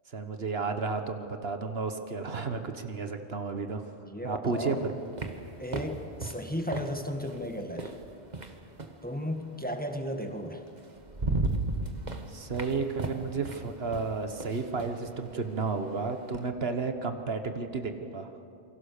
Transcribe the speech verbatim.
Sir मुझे याद रहा तो मैं बता दूंगा, उसके अलावा मैं कुछ नहीं कह सकता हूँ अभी तो। ये आप पूछिए बताओ, फिर। एक सही फाइनल सिस्टम चुनने के लिए तुम क्या क्या चीज़ें देखोगे? सही, अगर मुझे फ- आ, सही फाइल सिस्टम चुनना होगा तो मैं पहले कंपैटिबिलिटी देखूंगा।